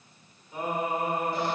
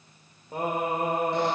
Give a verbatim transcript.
Uh